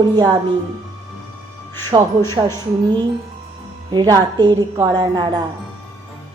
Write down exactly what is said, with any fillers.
করি আমি, সহসা শুনি রাতের কড়া নাড়া।